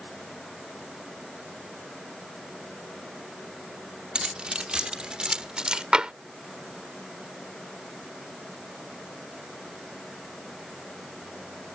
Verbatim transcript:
(no speech)